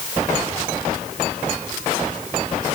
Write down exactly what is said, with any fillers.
(no speech)